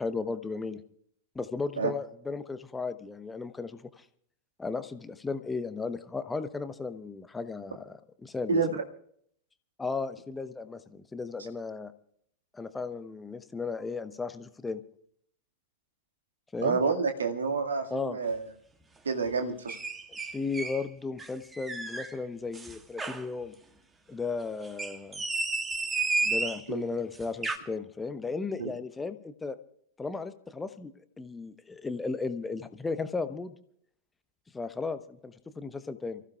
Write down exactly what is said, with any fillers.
حلوة برضه، جميلة. بس ده برضه ده فاهم؟ ده أنا ممكن أشوفه عادي، يعني أنا ممكن أشوفه. أنا أقصد الأفلام إيه، يعني هاقول لك هاقول لك أنا مثلًا حاجة، مثال مثلًا الازرق. آه الفيل الأزرق مثلًا، الفيل الأزرق ده أنا أنا فعلًا نِفْسي إن أنا إيه، أنساه عشان أشوفه تاني، انا فاهم؟ بقول لك يعني هو فيلم آه. كده جامد فشخ. في برضه مسلسل مثلًا زي تلاتين يوم، ده ده أنا أتمنى إن أنا أنساه عشان أشوفه تاني، فاهم؟ لإن يعني فاهم أنت طالما عرفت خلاص ال ال ال ال ال الحاجة اللي كان فيها غموض، فخلاص أنت مش هتشوف المسلسل تاني.